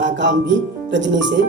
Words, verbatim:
काम भी रचने से